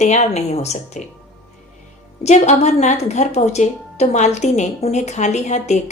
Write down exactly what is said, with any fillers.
तैयार नहीं हो सकते। जब अमरनाथ घर पहुंचे तो मालती ने उन्हें खाली हाथ देख